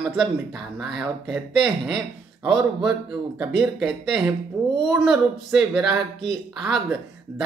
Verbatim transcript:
मतलब मिटाना है। और कहते हैं, और वह कबीर कहते हैं, पूर्ण रूप से विरह की आग